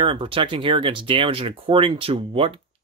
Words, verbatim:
and protecting here against damage, and according to what